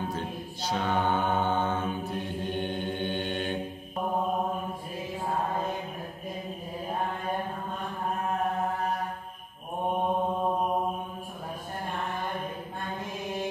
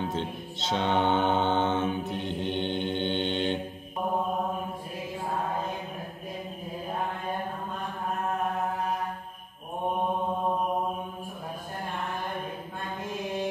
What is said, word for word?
शांति ओम श्री साई मृत्युंजयाय नमः। ओम